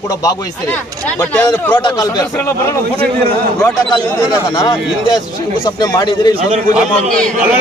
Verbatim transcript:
ಕೂಡ ಭಾಗವಹಿಸ್ತೀರಿ ಬಟ್ ಏನಾದ್ರು ಪ್ರೋಟೋಕಾಲ್ ಬೇಕು ಪ್ರೋಟೋಕಾಲ್ ಇಲ್ದಿರದನ್ನ ಹಿಂದೆ ಶಂಕುಸ್ಥಾಪನೆ ಮಾಡಿದ್ರಿ